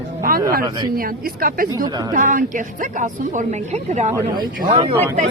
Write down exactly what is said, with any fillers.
Պարոն Հարությունյան, իսկապես դուք դա անկեղծ եք ասում, որ մենք ենք հրահրում։